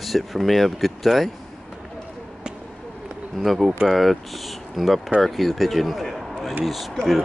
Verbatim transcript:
That's it from me. Have a good day. Love all birds. Love Perky the pigeon. He's beautiful.